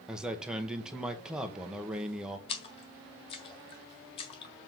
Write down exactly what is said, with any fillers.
as I turned into my club on a rainy